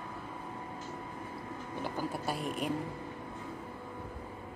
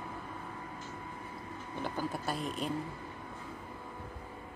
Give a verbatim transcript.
Wala pang tatahiin.